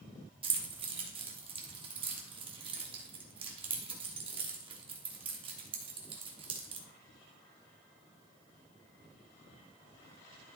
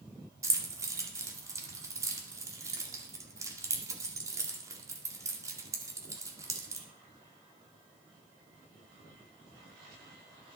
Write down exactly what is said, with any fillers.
(no speech)